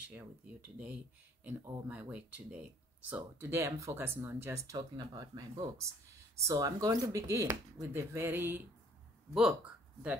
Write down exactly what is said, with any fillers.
share with you today in all my work today. So today I'm focusing on just talking about my books. So I'm going to begin with the very book that